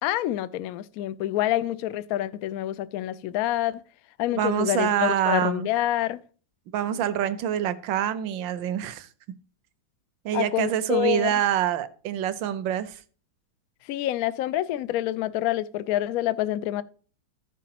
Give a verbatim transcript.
Ah, no tenemos tiempo. Igual hay muchos restaurantes nuevos aquí en la ciudad, hay muchos Vamos lugares nuevos para a, rumbear. vamos al rancho de la Cami, así. A Ella que hace su conocer, vida en las sombras. sí, en las sombras y entre los matorrales, porque ahora se la pasa entre matorrales.